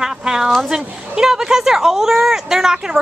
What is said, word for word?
half pounds. And, you know, because they're older, they're not going to